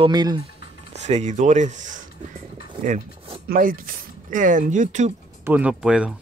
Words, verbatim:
mil seguidores en, my, en YouTube, pues no puedo.